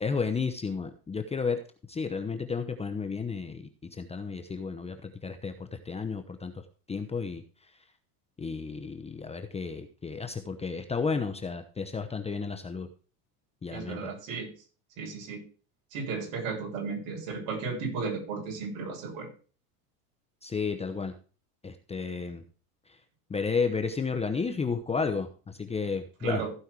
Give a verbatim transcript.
Es buenísimo. Yo quiero ver, sí, realmente tengo que ponerme bien eh, y, y sentarme y decir, bueno, voy a practicar este deporte este año por tanto tiempo y, y a ver qué, qué hace, porque está bueno, o sea, te hace bastante bien en la salud y a la Es mente. verdad, sí, sí, sí, sí. Sí, te despeja totalmente. Hacer cualquier tipo de deporte siempre va a ser bueno. Sí, tal cual. Este, veré, veré si me organizo y busco algo. Así que, bueno, Claro,